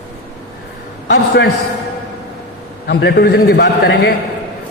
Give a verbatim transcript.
अब स्टूडेंट्स हम blood transfusion की बात करेंगे